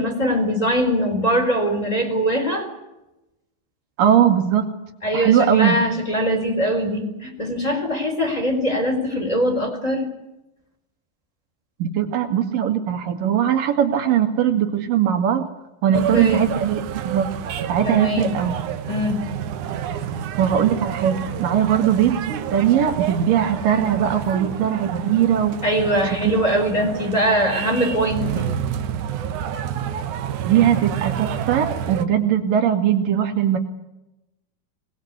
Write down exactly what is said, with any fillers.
مثلا ديزاين من بره والمرايه جواها. اه بالظبط، ايوه حلوة قوي. شكلها شكلها لذيذ قوي دي، بس مش عارفه بحس الحاجات دي ألذ في الاوض اكتر. بتبقى بصي هقول لك على حاجه، هو على حسب بقى احنا هنختار الديكوريشن مع بعض وهنختار اوكي ساعتها ايه بالظبط، ساعتها هيفرق تمام. قوي. مم. وهقول لك على حاجه، معايا برضو بيج تانية بتبيع زرع بقى وخليط زرع كبيره ايوه حلو وشكلها، قوي ده، دي بقى اهم بوينت دي. دي هتبقى تحفه، وبجد الزرع بيدي روح للمكان.